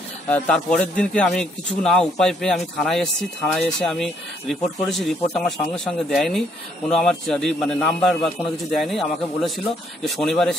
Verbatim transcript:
তারপরের দিনকে আমি কিছু না উপায় পেয়ে আমি থানায় এসেছি। থানায় এসে আমি রিপোর্ট করেছি। রিপোর্ট আমার সঙ্গে সঙ্গে দেয়নি, কোনো আমার মানে নাম্বার বা কোনো কিছু দেয়নি। আমাকে বলেছিল যে শনিবার